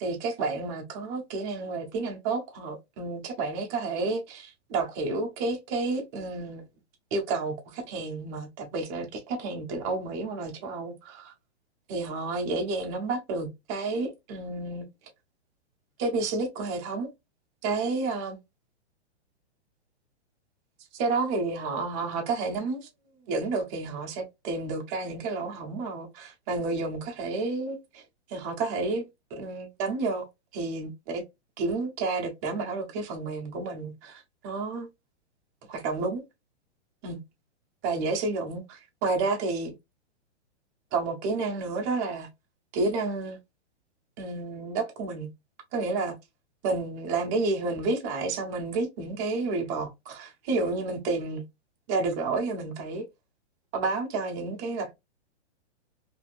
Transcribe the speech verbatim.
Thì các bạn mà có kỹ năng về tiếng Anh tốt hoặc, ừm, các bạn ấy có thể đọc hiểu cái cái, ừm, yêu cầu của khách hàng, mà đặc biệt là các khách hàng từ Âu Mỹ hoặc là châu Âu, thì họ dễ dàng nắm bắt được cái, ừm, cái business của hệ thống, cái, ơ cái đó thì họ họ họ có thể nắm vững được thì họ sẽ tìm được ra những cái lỗ hổng mà mà người dùng có thể thì họ có thể, ừm, đánh vô thì để kiểm tra được, đảm bảo được cái phần mềm của mình nó hoạt động đúng, ừm, và dễ sử dụng. Ngoài ra thì còn một kỹ năng nữa đó là kỹ năng, ừm, doc của mình, có nghĩa là mình làm cái gì mình viết lại xong mình viết những cái report. Ví dụ như mình tìm ra được lỗi thì mình phải, ờ, báo cho những cái lập